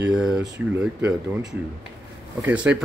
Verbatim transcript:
Yeah, you like that, don't you? Okay, say